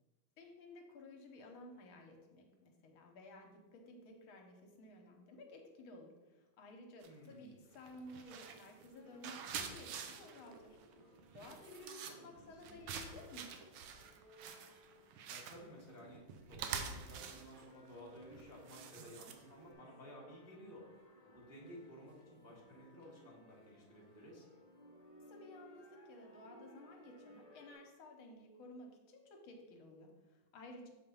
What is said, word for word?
Zihninde koruyucu bir alan hayal etmek mesela veya dikkatini tekrar nefesine yönlendirmek etkili olur. Ayrıca tabii içsel monitörü merkeze dönmek için çok rahattır. Doğada yürüyüş yapmak sana da iyi gelir mi? Ya tabii mesela hani sonra doğada yürüyüş yapmak ya da yansın ama bana bayağı iyi geliyor. Bu dengeyi korumak için başka ne tür alışkanlıklar geliştirebiliriz? Kısa bir yalnızlık ya da doğada zaman geçirmek enerjisel dengeyi korumak için çok etkili oluyor. Ayrıca